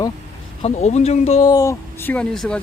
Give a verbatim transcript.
한 오 분 정도 시간이 있어가지고